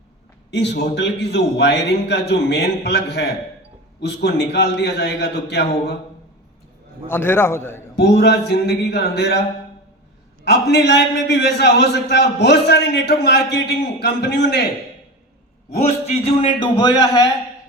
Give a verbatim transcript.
इस होटल की जो वायरिंग का जो मेन प्लग है उसको निकाल दिया जाएगा तो क्या होगा? अंधेरा हो जाएगा, पूरा जिंदगी का अंधेरा। अपनी लाइफ में भी वैसा हो सकता है। और बहुत सारी नेटवर्क मार्केटिंग कंपनियों ने वो चीजों ने डुबोया है